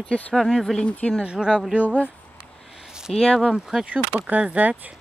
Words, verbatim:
С вами Валентина Журавлева. Я вам хочу показать